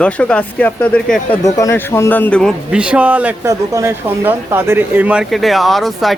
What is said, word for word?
দর্শক আজকে আপনাদেরকে একটা দোকানের সন্ধান দেব, বিশাল একটা দোকানের সন্ধান। তাদের এই মার্কেটে আরও চার